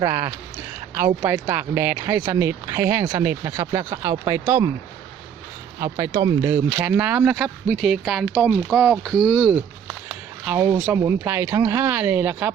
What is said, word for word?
ปลาเอาไปตากแดดให้สนิทให้แห้งสนิทนะครับแล้วก็เอาไปต้มเอาไปต้มดื่มแทนน้ำนะครับวิธีการต้มก็คือเอาสมุนไพรทั้งห้าเลยนะครับ